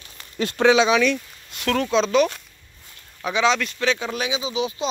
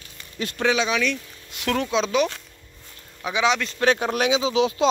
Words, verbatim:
Spray लगानी शुरू कर दो। अगर आप स्प्रे कर लेंगे तो दोस्तों